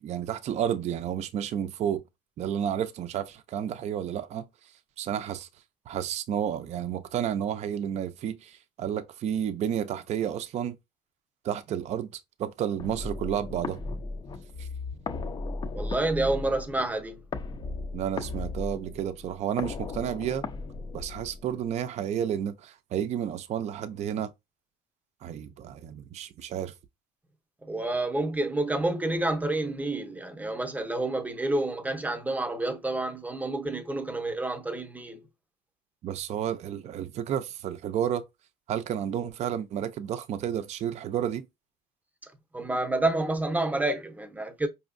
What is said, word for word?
يعني تحت الارض، يعني هو مش ماشي من فوق. ده اللي انا عرفته، مش عارف الكلام ده حقيقي ولا لا. بس انا حاسس حاسس ان هو يعني مقتنع ان هو حقيقي، لان في قال لك في بنية تحتية اصلا تحت الارض رابطة مصر كلها ببعضها. والله دي اول مره اسمعها دي. ان انا سمعتها قبل كده بصراحة، وانا مش مقتنع بيها، بس حاسس برضو ان هي حقيقية، لان هيجي من اسوان لحد هنا، هيبقى يعني مش مش عارف. وممكن ممكن ممكن يجي عن طريق النيل، يعني هو مثلا لو هما بينقلوا وما كانش عندهم عربيات طبعا، فهم ممكن يكونوا كانوا بينقلوا عن طريق النيل. بس هو ال- الفكرة في الحجارة، هل كان عندهم فعلا مراكب ضخمة تقدر تشيل الحجارة دي؟ هما ما دام هما صنعوا مراكب، من اكيد